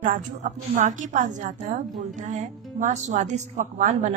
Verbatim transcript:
राजू अपनी माँ के पास जाता है और बोलता है, माँ स्वादिष्ट पकवान बना